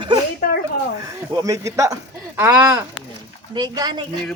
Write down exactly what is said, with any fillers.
Gator ho. Wa may kita. Ah. Di ganay.